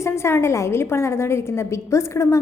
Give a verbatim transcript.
seasons ആണ് ലൈവിൽ ഇപ്പോൾ നടന്നുകൊണ്ടിരിക്കുന്ന ബിഗ് ബോസ് കുടുംബം